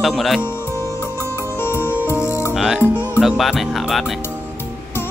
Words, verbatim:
tông ở đây. Đấy, nâng bát này, hạ bát này.